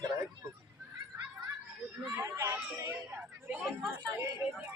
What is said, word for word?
कराया।